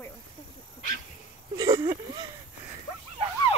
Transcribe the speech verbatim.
Wait, what's this?